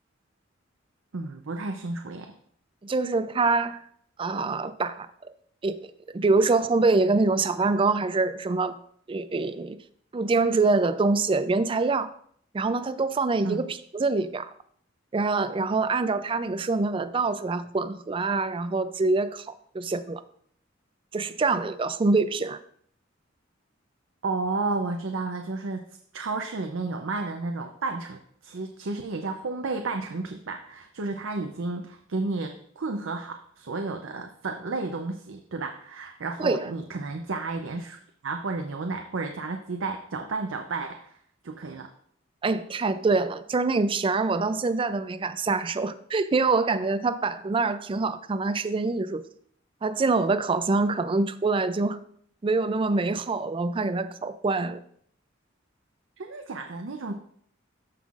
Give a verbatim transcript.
嗯，不太清楚耶。就是它，呃，把一比如说烘焙一个那种小蛋糕，还是什么与与布丁之类的东西，原材料，然后呢，它都放在一个嗯。瓶子里边儿了，然后然后按照它那个说明把它倒出来混合啊，然后直接烤就行了，就是这样的一个烘焙瓶儿。哦，我知道了，就是超市里面有卖的那种半成，其实其实也叫烘焙半成品吧，就是它已经给你混合好所有的粉类东西，对吧？然后对。你可能加一点水啊，或者牛奶，或者加个鸡蛋，搅拌搅拌就可以了。哎，太对了，就是那个瓶儿，我到现在都没敢下手，因为我感觉它摆在那儿挺好看的，它是件艺术品。它进了我的烤箱，可能出来就没有那么美好了，我怕给它烤坏了。真的假的？那种